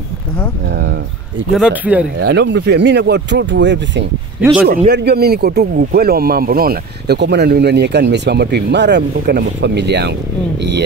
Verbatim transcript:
Uh-huh. Uh, You're not fearing? I don't fear. Mimi niko true to everything. You sure? Unajua mimi niko tu kweli wa mambo unaona. Ndio kwa maana ndio niweka nimesimama tu imara mpaka na familia yangu. Mm. Yeah.